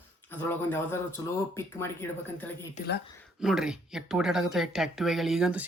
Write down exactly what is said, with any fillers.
ಅದ್ರೊಳಗೆ ಒಂದು ಯಾವ್ದಾದ್ರು ಚಲೋ ಪಿಕ್ ಮಾಡಿ ಇಡ್ಬೇಕಂತೇಳಿ ಇಟ್ಟಿಲ್ಲ ನೋಡಿರಿ ಎಷ್ಟು ಓಡಾಡಾಗುತ್ತೆ ಎಷ್ಟು ಆ್ಯಕ್ಟಿವ್ ಆಗಿಲ್ಲ. ಈಗಂತೂ